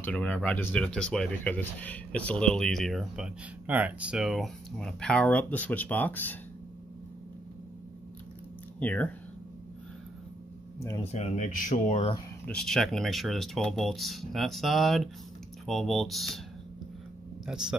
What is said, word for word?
or whatever. I just did it this way because it's it's a little easier. But all right, so I'm going to power up the switch box here. Then I'm just going to make sure, just checking to make sure there's twelve volts that side, twelve volts that side.